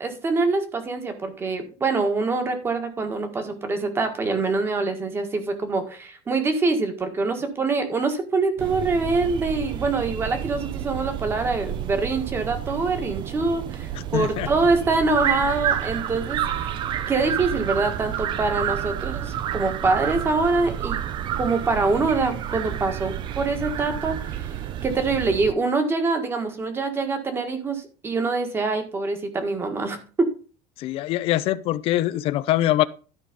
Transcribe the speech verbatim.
Es tenerles paciencia porque, bueno, uno recuerda cuando uno pasó por esa etapa y al menos mi adolescencia sí fue como muy difícil porque uno se pone, uno se pone todo rebelde y bueno, igual aquí nosotros usamos la palabra de berrinche, ¿verdad? Todo berrinchudo, por todo está enojado, entonces qué difícil, ¿verdad? Tanto para nosotros como padres ahora y como para uno, ¿verdad? Cuando pasó por esa etapa. Qué terrible. Y uno llega, digamos, uno ya llega a tener hijos y uno dice, ay, pobrecita mi mamá. Sí, ya, ya, ya sé por qué se enojaba mi mamá